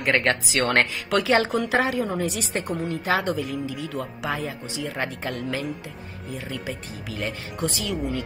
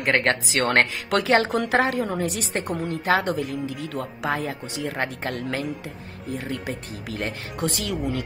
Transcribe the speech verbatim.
aggregazione, poiché al contrario non esiste comunità dove l'individuo appaia così radicalmente irripetibile, così unico.